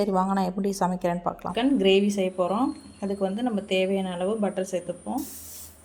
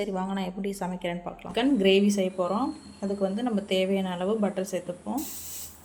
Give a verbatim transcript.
சரி வாங்க நான் எப்படி சமைக்கிறேன்னு பார்க்கலாம். சிக்கன் கிரேவி செய்ய போகிறோம். அதுக்கு வந்து நம்ம தேவையான அளவு பட்டர் சேர்த்துப்போம்.